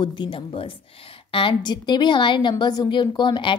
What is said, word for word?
both the numbers, and जितने भी हमारे numbers होंगे उनको हम add